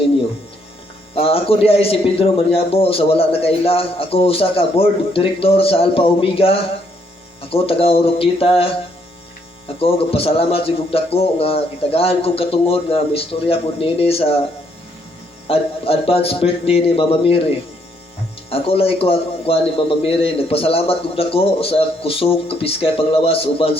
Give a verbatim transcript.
inyo. Uh, ako di ay si Pedro Maniabo sa wala nakaila. Ako usa ka board director sa Alpha Omega. Ako taga Oroquita. Ako gapasalamat sa bugdak ko nga gitagahan kong katungod nga may istorya po nini sa ad advance birthday ni Mama Mary. Ako lang ikaw kuha ni Mama Mary. Nagpasalamat bugdak ko sa kusog kapiskay panglawas uban